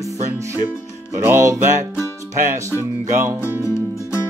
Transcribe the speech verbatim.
friendship, but all that's past and gone.